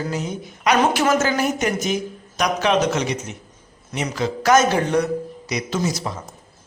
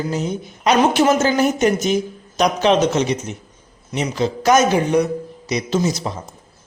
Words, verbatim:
नाही आणि मुख्यमंत्र्यांनीही त्यांची तात्काळ दखल घेतली. नेमकं काय घडलं ते तुम्हीच पहा.